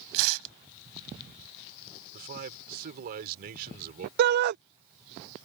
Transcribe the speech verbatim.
The five civilized nations of...